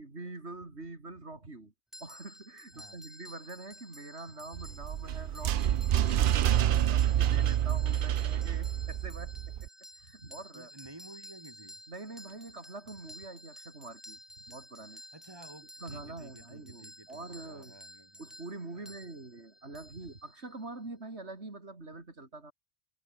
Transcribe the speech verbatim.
We will we will rock you, और उसका Hindi version है कि मेरा नाम नाम है रॉकी, ले लेता हूँ ऐसे बात। और नई मूवी क्या किसी नहीं नहीं भाई, एक अफलातून मूवी आई थी अक्षय कुमार की, बहुत पुरानी। अच्छा, उसका गाना है भाई वो, और उस पूरी मूवी में अलग ही अक्षय कुमार भी भाई अलग ही मतलब लेवल पे चलता था।